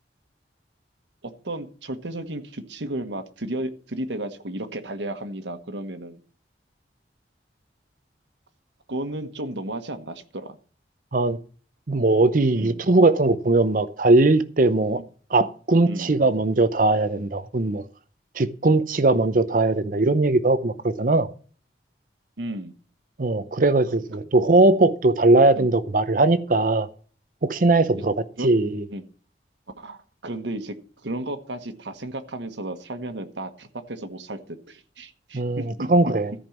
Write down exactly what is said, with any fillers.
어떤 절대적인 규칙을 막 들여, 들이대가지고 이렇게 달려야 합니다. 그러면은, 그거는 좀 너무하지 않나 싶더라. 아, 뭐 어디 유튜브 같은 거 보면 막 달릴 때 뭐 음, 앞꿈치가 먼저 닿아야 된다, 혹은 뭐 뒤꿈치가 먼저 닿아야 된다, 이런 얘기도 하고 막 그러잖아. 음, 어, 그래가지고 또 호흡법도 달라야 된다고 말을 하니까 혹시나 해서 네, 그, 물어봤지. 음. 아, 그런데 이제 그런 것까지 다 생각하면서 살면은 나 답답해서 못 살 듯. 음, 그건 그래.